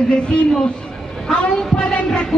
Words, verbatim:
Les decimos, aún pueden recuperar.